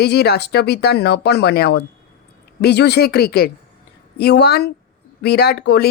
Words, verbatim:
ગાંધીજી રાષ્ટ્રપિતા ન પણ બન્યા હોત. બીજું છે ક્રિકેટ. યુવાન વિરાટ કોહલી